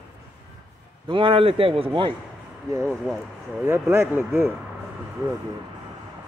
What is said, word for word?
The one I looked at was white. Yeah, it was white. So that black looked good. It was real good.